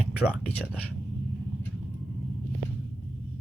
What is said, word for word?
interact each other.